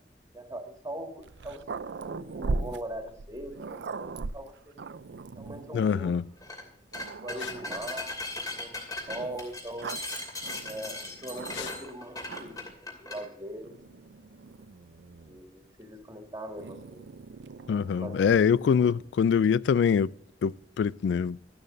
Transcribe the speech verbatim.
Já tá, é só o o horário seu, só você realmente não uhum. o original, então, então é, ultimamente eu tive muito prazer e se desconectar mesmo assim. Uhum. É, eu quando, quando eu ia também, eu, eu, pre- né,